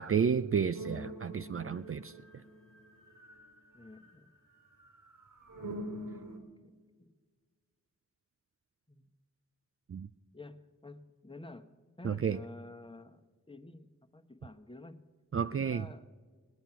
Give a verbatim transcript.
Padi base ya, Padi Semarang base. Ya, Mas Donald. Oke. Okay. Uh, ini apa dipanggil Mas? Oke. Okay.